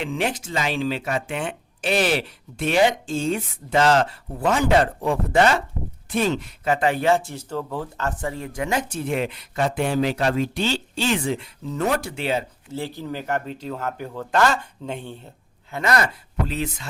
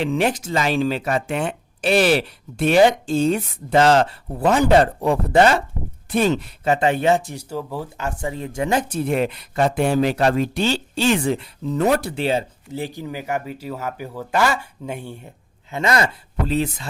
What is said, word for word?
Next line में कहते हैं ए there is the wonder of the thing, कहता है यह चीज तो बहुत आश्चर्यजनक चीज है। कहते हैं मैकाविटी इज नॉट देयर, लेकिन मैकाविटी वहां पे होता नहीं है, है ना। पुलिस